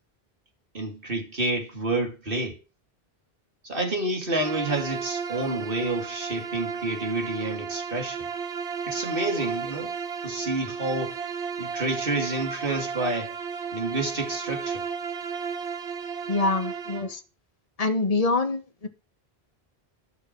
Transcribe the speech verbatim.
intricate wordplay. So I think each language has its own way of shaping creativity and expression. It's amazing, you know, to see how literature is influenced by linguistic structure. Yeah, yes. And beyond